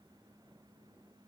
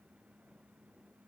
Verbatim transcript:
(no speech)